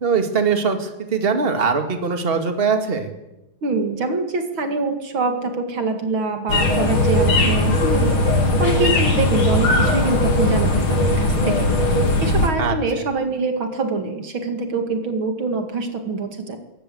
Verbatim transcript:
তো স্থানীয় সংস্কৃতি জানার আরো কি কোনো সহজ উপায় আছে? হুম, যেমন যে স্থানীয় উৎসব, তারপর খেলাধুলা বা সবার যে আলোচনার যে শুরু, অনেকেই কিন্তু দেখবেন যে অনেক কিছুই কিন্তু তখন জানতে পারেন ওদের কাছ থেকে। এসব আয়োজনে আচ্ছা। সবাই মিলে কথা বলে সেখান থেকেও কিন্তু নতুন অভ্যাস তখন বোঝা যায়।